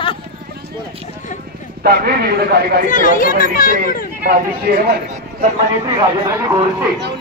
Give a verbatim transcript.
त्यामुळे विविध कार्यकारी सेवा समितीचे माजी चेअरमन सन्माननीय श्री राजेंद्रजी गोरसे